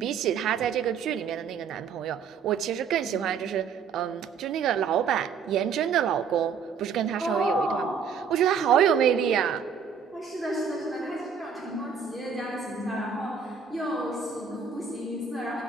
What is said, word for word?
比起她在这个剧里面的那个男朋友，我其实更喜欢就是嗯，就那个老板颜真的老公，不是跟她稍微有一段，哦、我觉得他好有魅力啊。是的，是的，是的，他就是那种成功企业家的形象，然后又喜怒不形于色，然后